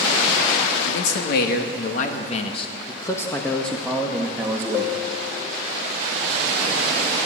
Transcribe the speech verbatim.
An instant later, and the light had vanished, eclipsed by those who followed in Othello's wake.